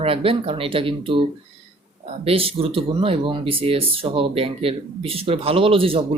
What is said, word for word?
রাখবেন, কারণ এটা কিন্তু বেশ গুরুত্বপূর্ণ এবং বিসিএস সহ ব্যাংকের বিশেষ করে ভালো ভালো যে জবগুলো